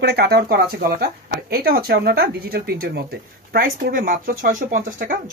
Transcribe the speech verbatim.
করে cut out করা আছে গলাটা। আর এইটা হচ্ছে আপনারটা ডিজিটাল প্রিন্টের মধ্যে, প্রাইস পড়বে মাত্র ছয়শো পঞ্চাশ টাকা।